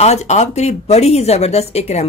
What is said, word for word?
आज आपके लिए बड़ी ही जबरदस्त एक